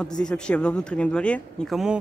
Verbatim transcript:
Вот здесь вообще во внутреннем дворе никому